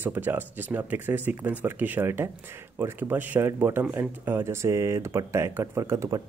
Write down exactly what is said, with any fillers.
एक सौ पचास, जिसमें आप देख सकते हैं सीक्वेंस वर्क की शर्ट है और इसके बाद शर्ट बॉटम एंड जैसे दुपट्टा है, कट वर्क का दुपट्टा